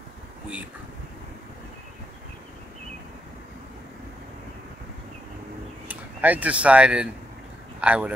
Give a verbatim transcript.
weep. I decided I would